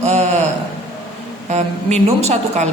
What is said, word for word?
uh, uh, minum satu kali